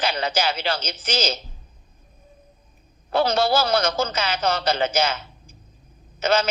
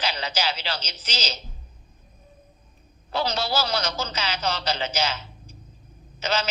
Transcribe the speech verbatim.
กันละจ้าพี่น้องเอฟซีว่องบ่ว่องมากับคุณคาทอกันละจ้าแต่ว่า